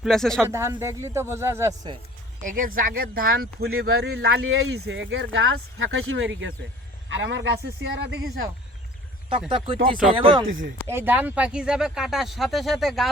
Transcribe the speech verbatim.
প্লাসে সব ধান দেখলি তো বোঝা যাচ্ছে এগের জাগের ধান ফুলি বাড়ি লালিয়ে আইছে এগের গাছ ফাঁকাশি মেরি গেছে আর আমার গাছের চেহারা দেখিস টকটক করতেছে এবং এই ধান পাকি যাবে কাটার সাথে সাথে গাছ